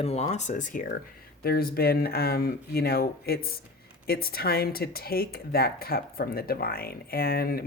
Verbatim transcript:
losses here. There's been, um, you know, it's it's time to take that cup from the divine and